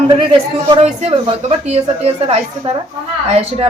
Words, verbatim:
rescue করা হয়েছে, হয়তো বা টিএসআর টিএসআর আইসে তারা, সেটা